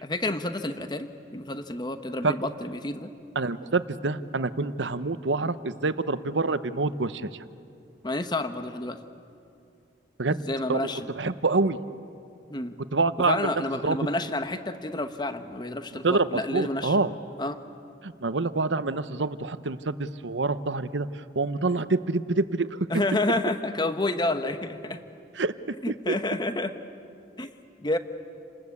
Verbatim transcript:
فاكر المسدس اللي في الاتاري؟ المسدس اللي هو بتضرب بيه فاكر. البط اللي بيطير ده؟ انا المسدس ده انا كنت هموت واعرف ازاي بضرب بيه بره بيموت جوه الشاشه. ما أنا نفسي اعرف برضه لحد دلوقتي ازاي بجد ما بلاش. كنت بحبه قوي. مم. كنت بقعد بقى اعمل وفعلا نفسي لما لما اضربه. بنشن على حته بتضرب فعلا، ما بيضربش تلقائي، تضرب لا لازم مظبوط، انشن. اه. اه. ما بقول لك بقعد اعمل نفسي ظابط واحط المسدس ورا في ظهري كده واقوم مطلع دب دب دب دب. كاوبوي ده ولا ايه؟ جاب